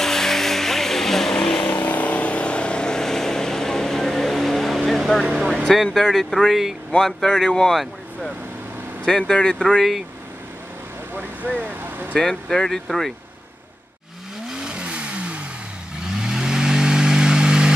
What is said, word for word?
ten thirty-three, one thirty-one. ten thirty-three. That's what he said. ten thirty-three.